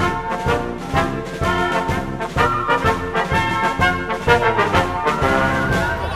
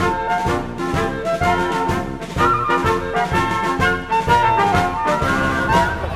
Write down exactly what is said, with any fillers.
(no speech)